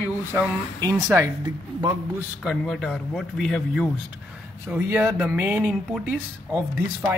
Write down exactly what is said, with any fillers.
you some insight the buck boost converter what we have used. So here the main input is of this five